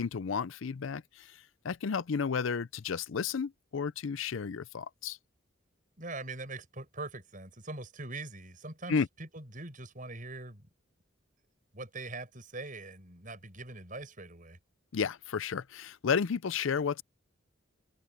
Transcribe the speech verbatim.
seem to want feedback, that can help you know whether to just listen or to share your thoughts. Yeah, I mean, that makes p- perfect sense. It's almost too easy. Sometimes mm. people do just want to hear what they have to say and not be given advice right away. Yeah, for sure. Letting people share what's